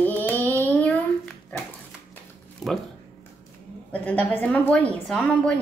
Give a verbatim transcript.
Pronto. Bora? Vou tentar fazer uma bolinha, só uma bolinha.